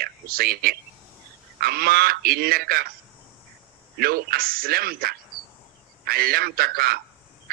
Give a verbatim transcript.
ഹുസൈന് അമ്മാ ഇന്നക ലൗ അസ്ലംത അല്ലംതക